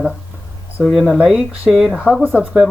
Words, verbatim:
so ಇದನ್ನು like, share ಹಾಗೂ subscribe